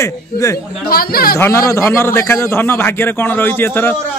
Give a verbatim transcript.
धनर धनर देखा धन भाग्य कौन रही एथर